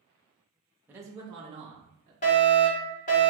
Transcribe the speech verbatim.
And as he went on and on,